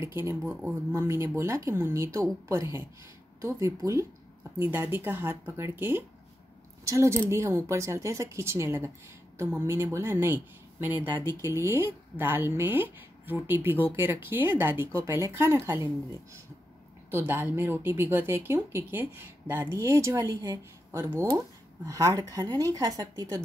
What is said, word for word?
लड़के ने मम्मी ने बोला कि मुन्नी तो ऊपर है। तो विपुल अपनी दादी का हाथ पकड़ के चलो जल्दी हम ऊपर चलते हैं, ऐसा खींचने लगा। तो मम्मी ने बोला नहीं, मैंने दादी के लिए दाल में रोटी भिगो के रखी है, दादी को पहले खाना खा लेने दे। तो दाल में रोटी भिगोते क्यों? क्योंकि दादी एज वाली है और वो हार्ड खाना नहीं खा सकती। तो